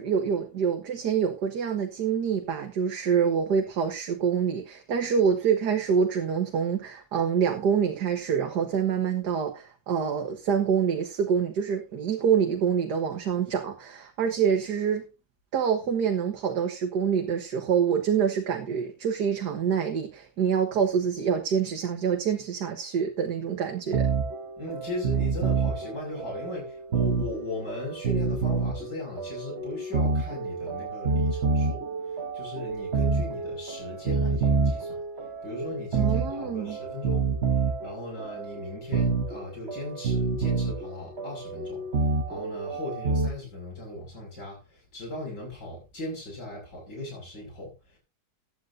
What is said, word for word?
有有有之前有过这样的经历吧，就是我会跑十公里，但是我最开始我只能从，嗯两公里开始，然后再慢慢到，呃三公里、四公里，就是一公里一公里地往上涨。而且其实到后面能跑到十公里的时候，我真的是感觉就是一场耐力，你要告诉自己要坚持下去要坚持下去的那种感觉。嗯，其实你真的跑习惯就好了，因为我我我们训练的方法是这样的，其实不需要看你的那个里程数，就是你根据你的时间来进行计算。比如说你今天跑个十分钟，然后呢，你明天啊、呃、就坚持坚持跑到二十分钟，然后呢后天就三十分钟，这样子往上加，直到你能跑坚持下来跑一个小时以后。